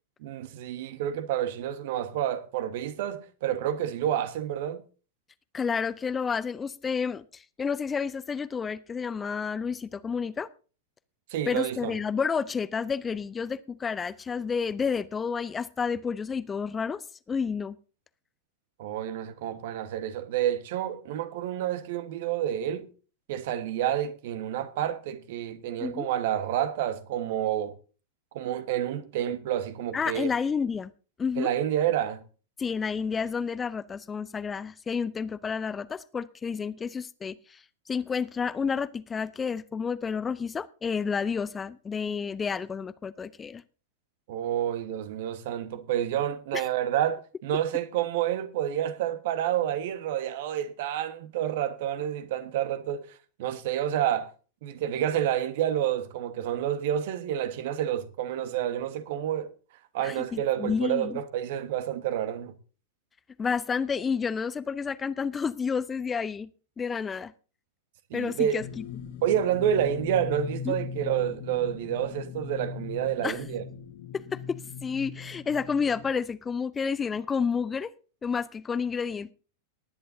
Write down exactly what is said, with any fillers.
Mm, sí, creo que para los chinos no más por, por vistas, pero creo que sí lo hacen, ¿verdad? Claro que lo hacen. Usted, yo no sé si ha visto este youtuber que se llama Luisito Comunica, Sí, lo pero he usted ve visto. las brochetas de grillos, de cucarachas, de, de, de todo ahí, hasta de pollos ahí todos raros. Uy, no. Oh, yo no sé cómo pueden hacer eso. De hecho, no me acuerdo una vez que vi un video de él que salía de que en una parte que tenían Ujú. como a las ratas como, como en un templo, así como Ah, en la que India. en la Ujú. India era. Sí, en la India es donde las ratas son sagradas. Y hay un templo para las ratas porque dicen que si usted se encuentra una ratica que es como de pelo rojizo, es la diosa de, de algo, no me acuerdo de qué era. Oh, Dios mío santo, pues yo, la verdad, no sé cómo él podía estar parado ahí rodeado de tantos ratones y tantas ratas. No sé, o sea, si te fijas en la India los como que son los dioses y en la China se los comen, o sea, yo no sé cómo. Ay, no, es que la cultura de Sí, otros países es bastante rara, ¿no? bastante. Y yo no sé por qué sacan tantos dioses de ahí, de la nada. Pero Sí, sí que de... asquito. Oye, hablando de la India, ¿no has visto de que los, los videos estos de la comida de la India? Sí, esa comida parece como que la hicieran con mugre, más que con ingredientes.